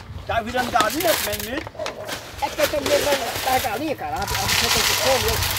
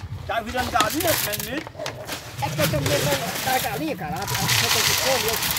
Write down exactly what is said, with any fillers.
Da wieder ein Garniert, mein Milch. Ich kann schon wieder ein Garnier, kann. Ich habe schon gekommen.